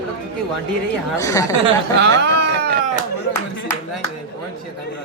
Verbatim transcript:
વાંઢી રહી હાલ